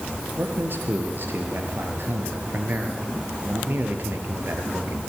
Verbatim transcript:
Workman's Clue is to identify our opponent primarily, not merely to make him better looking.